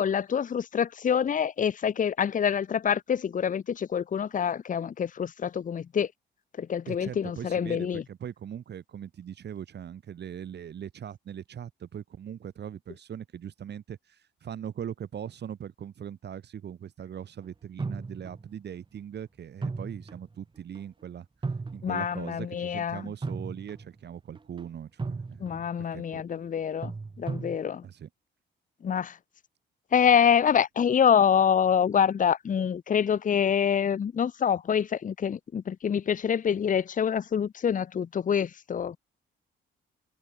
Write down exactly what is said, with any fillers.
la tua frustrazione e sai che anche dall'altra parte sicuramente c'è qualcuno che, ha- che ha- che è frustrato come te, perché E altrimenti certo, non poi si sarebbe vede lì. perché poi comunque, come ti dicevo, c'è anche le, le- le chat, nelle chat, poi comunque trovi persone che giustamente fanno quello che possono per confrontarsi con questa grossa vetrina delle app di dating, che eh, poi siamo tutti lì in quella, in quella Mamma cosa che ci mia, sentiamo soli e cerchiamo qualcuno, cioè, eh, mamma perché mia, boh, davvero, davvero. eh sì. Ma eh, vabbè, eh, io guarda, mm, credo che non so, poi sai che- perché mi piacerebbe dire c'è una soluzione a tutto questo.